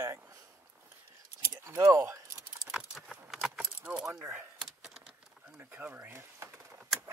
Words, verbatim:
Get no, no under, undercover here.